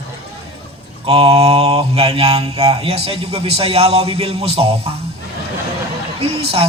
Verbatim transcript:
Kok nggak nyangka, ya saya juga bisa ya Allah bibil Mustafa. Bisa